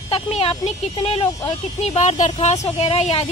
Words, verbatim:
तक में आपने कितने लोग कितनी बार दरखास्त वगैरह या